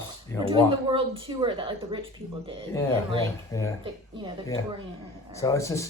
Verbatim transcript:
you know, doing walk. the world tour that like the rich people did. Yeah, and, like, yeah, yeah. The, you know, the Victorian. Yeah. So it's just